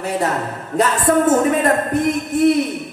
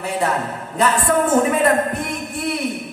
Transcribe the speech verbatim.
Medan, nggak sembuh di Medan, pergi